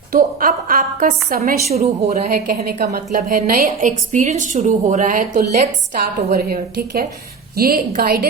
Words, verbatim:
तो अब आपका समय शुरू हो रहा है, कहने का मतलब है नए एक्सपीरियंस शुरू हो रहा है। तो लेट्स स्टार्ट ओवर हियर, ठीक है। ये गाइडेंस